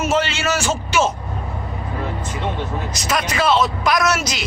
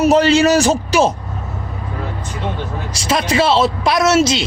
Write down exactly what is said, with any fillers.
걸리는 속도, 스타트가 빠른지